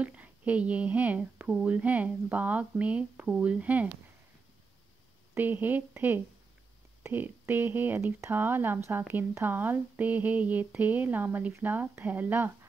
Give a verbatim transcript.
है ये हैं, फूल हैं, बाग में फूल हैं। ते है थे, थे ते है अलिफ था, लाम साकिन थाल, ते है ये थे, लाम अलिफ ला, थैला।